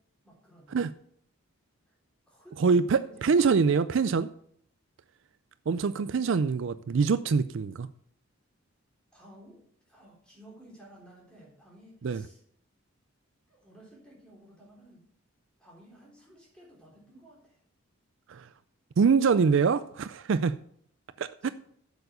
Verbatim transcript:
거의 페- 펜션이네요, 펜션. 엄청 큰 펜션인 것 같은 리조트 느낌인가? 방, 아, 기억이 잘 안 나는데 방이 네. 어렸을 때 기억으로다가는 방이 한 서른 개도 더 됐던 것 같아. 궁전인데요?